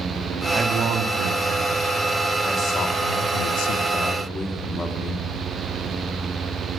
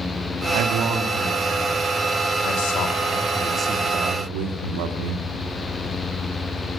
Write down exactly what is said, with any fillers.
I long for it. I saw it, I see God with lovely.